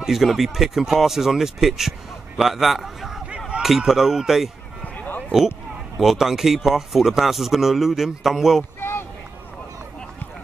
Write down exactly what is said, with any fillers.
He's going to be picking passes on this pitch like that. Keeper though all day. Oh, well done keeper. Thought the bounce was going to elude him. Done well.